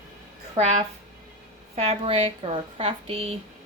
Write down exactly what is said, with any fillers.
craft fabric or crafty